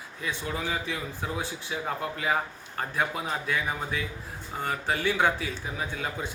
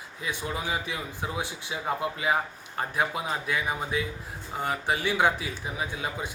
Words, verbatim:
हे सोडवण्यात येऊन सर्व शिक्षक आपापल्या अध्यापन अध्ययनामध्ये तल्लीन राहतील. त्यांना जिल्हा परिषद